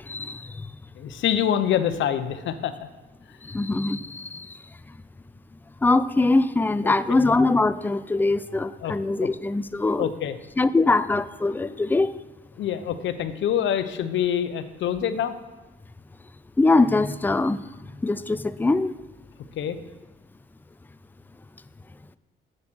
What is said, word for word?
See you on the other side. Okay, and that was all about uh, today's uh, Oh, conversation. So, okay. shall we wrap up for uh, today? Yeah, okay, thank you. Uh, should we uh, close it now? Yeah, just uh, just a second. Okay.